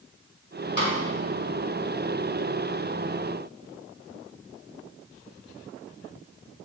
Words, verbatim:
(no speech)